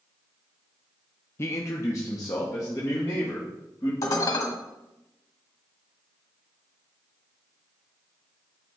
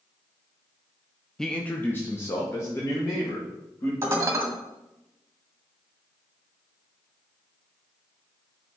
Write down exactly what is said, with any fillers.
He introduced himself as the new neighbor who'd